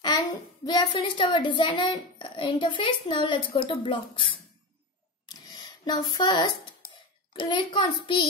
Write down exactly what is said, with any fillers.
And we have finished our designer interface. Now let's go to blocks. Now first click on speed.